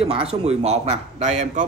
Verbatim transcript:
Mã số mười một nè, đây em có